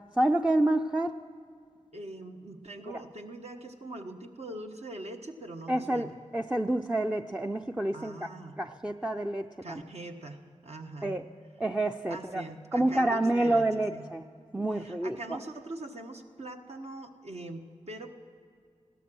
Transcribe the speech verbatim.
¿Sabes lo que es el manjar? Eh, Mira, tengo, tengo idea que es como algún tipo de dulce de leche, pero no me es el, suena. es el dulce de leche. En México le dicen ca- Ah, cajeta de leche también. cajeta. Ajá. Sí, es ese, Así pero es. como un Acá el dulce de caramelo de leche, sí. leche. Muy Acá rico. nosotros hacemos plátano, eh, pero